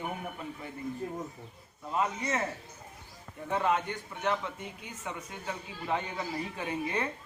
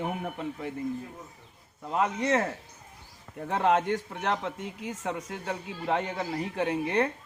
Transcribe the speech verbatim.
हम न पनप देंगे। सवाल ये है कि अगर राजेश प्रजापति की सर्वश्रेष्ठ दल की बुराई अगर नहीं करेंगे